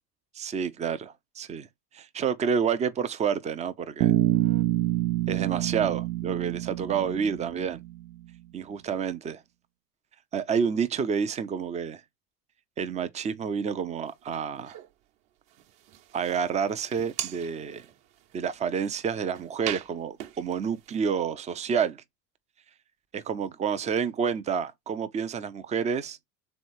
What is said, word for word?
Sí, claro, sí. Yo creo igual que por suerte, ¿no? Porque es demasiado lo que les ha tocado vivir también, injustamente. Ha- Hay un dicho que dicen como que el machismo vino como a, a agarrarse de, de las falencias de las mujeres como, como núcleo social. Es como que cuando se den cuenta cómo piensan las mujeres,